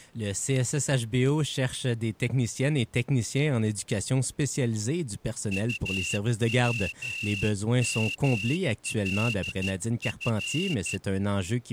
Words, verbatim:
Le C S S H B O cherche des techniciennes et techniciens en éducation spécialisée et du personnel pour les services de garde. Les besoins sont comblés actuellement d'après Nadine Carpentier, mais c'est un enjeu qui